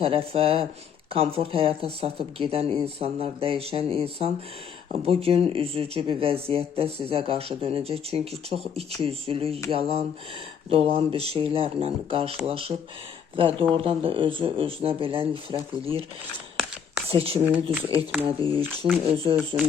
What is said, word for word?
tərəfə, komfort həyata satıb gedən insanlar, dəyişən insan bugün üzücü bir vəziyyətdə sizə qarşı dönəcək. Çünki çox ikiyüzlülük, yalan, dolan bir şeylərlə qarşılaşıb və doğrudan da özü özünə belə nifrət edir. Seçimini düz etmədiyi üçün özü özünü